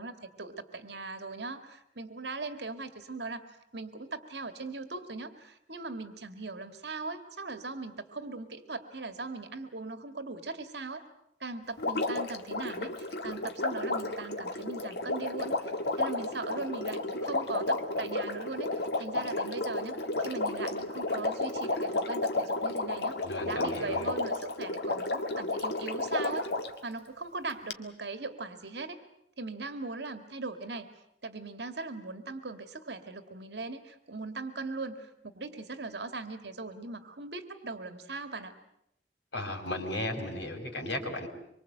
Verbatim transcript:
là phải tự tập tại nhà rồi nhá. Mình cũng đã lên kế hoạch rồi xong đó là mình cũng tập theo ở trên YouTube rồi nhá. Nhưng mà mình chẳng hiểu làm sao ấy, chắc là do mình tập không đúng kỹ thuật hay là do mình ăn uống nó không có đủ chất hay sao ấy. Càng tập mình càng cảm thấy nản ấy, càng tập xong đó là mình càng cảm thấy mình giảm cân đi luôn. Nên là mình sợ luôn mình lại không có tập tại nhà nữa luôn ấy. Thành ra là đến bây giờ nhá, khi mình nhìn lại mình không có duy trì được cái thói quen tập thể dục như thế này nhá, đã bị gầy hơn rồi, sức khỏe còn cảm thấy yếu yếu sao ấy, mà nó cũng không có đạt được một cái hiệu quả gì hết ấy. Thì mình đang muốn là thay đổi cái này, tại vì mình đang rất là muốn tăng cường cái sức khỏe thể lực của mình lên ấy, cũng muốn tăng cân luôn. Mục đích thì rất là rõ ràng như thế rồi, nhưng mà không biết bắt đầu làm sao bạn ạ. Ờ, mình nghe thì mình hiểu cái cảm giác của bạn.